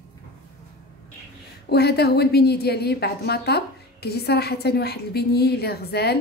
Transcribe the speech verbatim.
وهذا هو البيني ديالي بعد ما طاب. كيجي صراحه واحد البيني اللي غزال